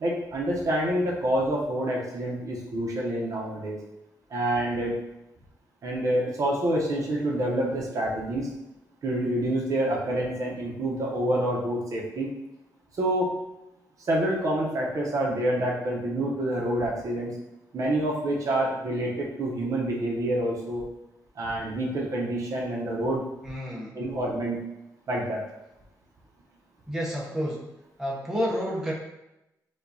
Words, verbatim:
Like understanding the cause of road accident is crucial in nowadays, and and uh, it's also essential to develop the strategies to reduce their occurrence and improve the overall road safety. So several common factors are there that contribute to the road accidents, many of which are related to human behavior also, and vehicle condition and the road environment, like that. Yes, of course. Uh, poor road